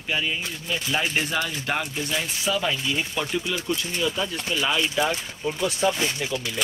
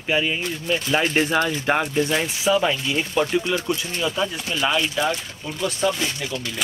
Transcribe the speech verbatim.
प्यारी आएंगी, जिसमें लाइट डिजाइन, डार्क डिजाइन सब आएंगी। एक पर्टिकुलर कुछ नहीं होता जिसमें लाइट डार्क उनको सब देखने को मिले।